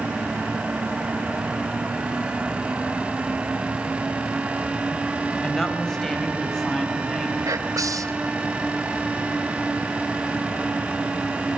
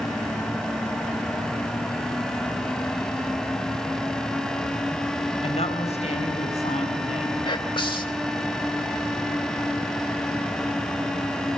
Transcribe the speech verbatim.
And notwithstanding the song X.